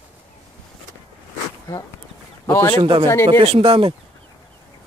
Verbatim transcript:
بپیشم دمه بپیشم دمه